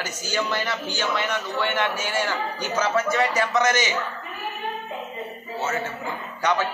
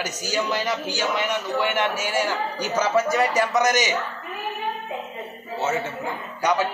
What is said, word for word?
CM అయినా PM అయినా నువ్వైనా నేనైనా ఈ ప్రపంచమే టెంపరీ కాబట్టి